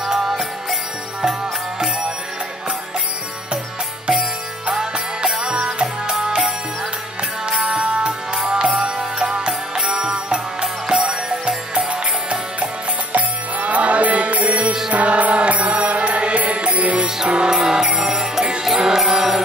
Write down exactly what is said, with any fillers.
Krishna, Hare Krishna.